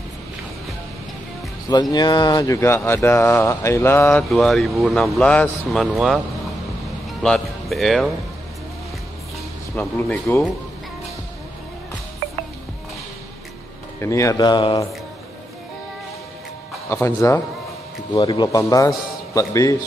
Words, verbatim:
Selanjutnya juga ada Ayla dua ribu enam belas manual plat P L sembilan puluh nego. Ini ada Avanza dua ribu delapan belas plat B